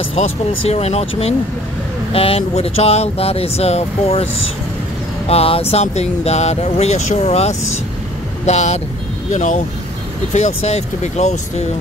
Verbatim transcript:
Hospitals here in Ho Chi Minh, and with a child, that is uh, of course uh, something that reassures us that, you know, it feels safe to be close to